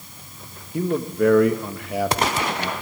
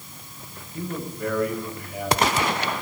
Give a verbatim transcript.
He looked very unhappy.